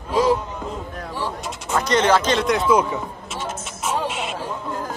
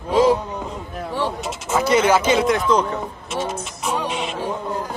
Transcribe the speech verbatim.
Aquele, aquele três toucas.